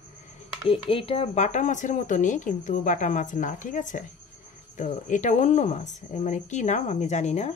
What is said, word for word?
এইটা বাটা মাছের মতনই, কিন্তু বাটা মাছ না, ঠিক আছে। তো এটা অন্য মাছ, মানে কি নাম আমি জানি না।